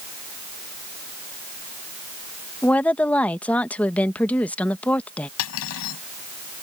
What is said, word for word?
Whether the lights ought to have been produced on the fourth day.